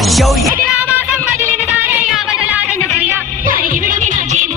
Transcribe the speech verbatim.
show you.